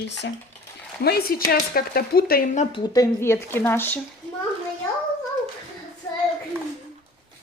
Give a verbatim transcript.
Мы сейчас как-то путаем, напутаем ветки наши. Мама, я